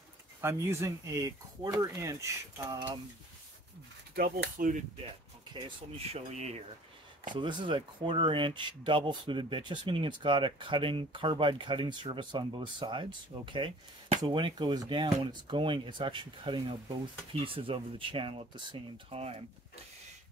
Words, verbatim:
I'm using a quarter inch um, double fluted bit. Okay, so let me show you here. So this is a quarter inch double fluted bit, just meaning it's got a cutting, carbide cutting surface on both sides. Okay, so when it goes down, when it's going, it's actually cutting out both pieces of the channel at the same time.